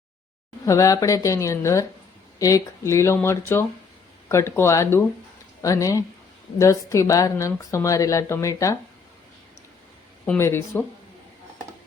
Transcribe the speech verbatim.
હવે આપણે તેની અંદર એક લીલો મરચો, કટકો આદુ અને દસ થી બાર નંગ સમારેલા ટમેટા ઉમેરીશું.